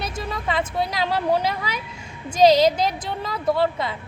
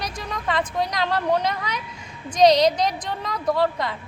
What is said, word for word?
এর জন্য কাজ করি না। আমার মনে হয় যে এদের জন্য দরকার